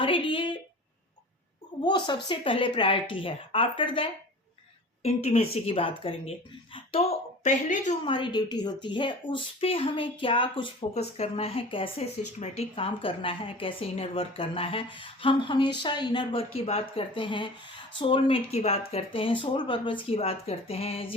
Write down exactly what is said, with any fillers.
हमारे लिए वो सबसे पहले प्रायोरिटी है। आफ्टर दैट इंटीमेसी की बात करेंगे। तो पहले जो हमारी ड्यूटी होती है उस पे हमें क्या कुछ फोकस करना है, कैसे सिस्टमेटिक काम करना है, कैसे इनर वर्क करना है। हम हमेशा इनर वर्क की बात करते हैं, सोलमेट की बात करते हैं, सोल पर्पस की बात करते हैं,